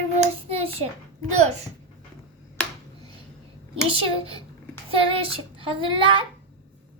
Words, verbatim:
Burası için. Dur. Yeşil, sarı ışık. Hazırlan.